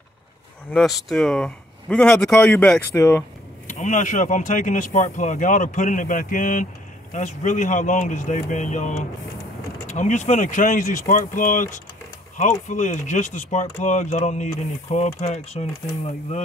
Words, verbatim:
That's still, we're gonna have to call you back still. I'm not sure if I'm taking this spark plug out or putting it back in. That's really how long this day been, y'all. I'm just gonna change these spark plugs. Hopefully it's just the spark plugs. I don't need any coil packs or anything like that.